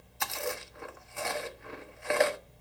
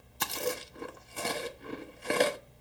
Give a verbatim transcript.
(no speech)